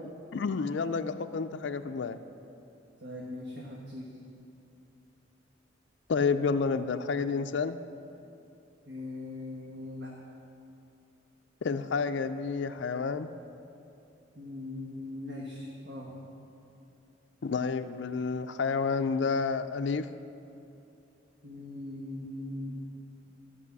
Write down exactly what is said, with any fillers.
يلا اجي احط انت حاجة في دماغك. طيب ماشي حطيت. طيب يلا نبدأ. الحاجة دي إنسان؟ إيه لا. الحاجة دي حيوان؟ مم، ماشي اه. طيب الحيوان ده أليف؟ مم،